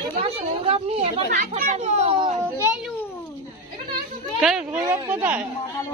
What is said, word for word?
এবার সৌরভ নিয়ে এবার মাথা টানতে হয়। বেলুন। কে সৌরভ কোথায়?